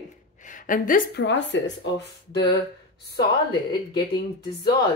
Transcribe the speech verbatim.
And this process of the solid getting dissolved